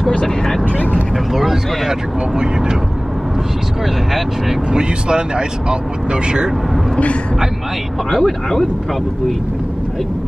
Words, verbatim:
Scores a hat trick? If Lori oh, scores man. a hat trick, what will you do? If she scores a hat trick. Will you slide on the ice with no shirt? I might. I would. I would probably. I'd